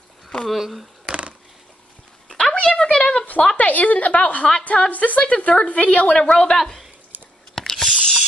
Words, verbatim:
Um, are we ever gonna have a plot that isn't about hot tubs? This is like the third video in a row about